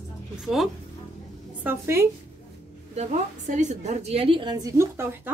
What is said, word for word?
شوفوا صافي. دابا ساليت الظهر ديالي، غنزيد نقطه واحده